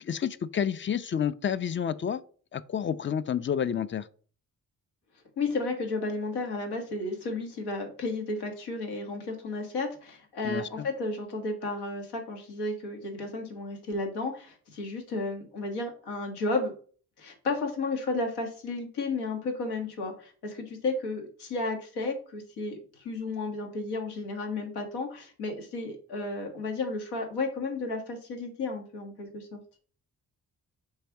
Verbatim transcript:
Est-ce que tu peux qualifier, selon ta vision à toi, à quoi représente un job alimentaire? Oui, c'est vrai que job alimentaire, à la base, c'est celui qui va payer tes factures et remplir ton assiette. Bien Heu, en sûr. fait, heu, j'entendais par, heu, ça quand je disais qu'il y a des personnes qui vont rester là-dedans, c'est juste, hem, on va dire un job, pas forcément le choix de la facilité, mais un peu quand même, tu vois? Parce que tu sais que tu y as accès, que c'est plus ou moins bien payé, en général même pas tant, mais c'est, heu, on va dire le choix ouais, quand même de la facilité un peu, en quelque sorte.